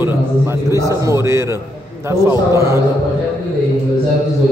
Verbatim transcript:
Patrícia Moreira, tá faltando.